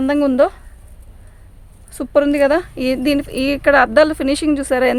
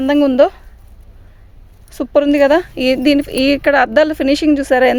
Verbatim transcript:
అందంగా ఉందో, సూపర్ ఉంది కదా. ఈ దీని ఈ ఇక్కడ అద్దాల ఫినిషింగ్ చూసారా